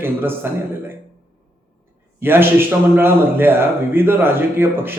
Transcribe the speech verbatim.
केंद्रस्थानी आलेला आहे. या शिष्टमंडळामधल्या विविध राजकीय पक्ष